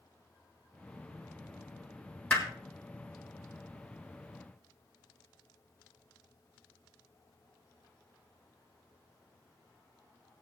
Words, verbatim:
(no speech)